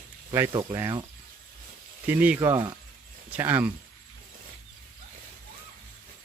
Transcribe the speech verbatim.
ใกล้ตกแล้วที่นี่ก็ชะอำ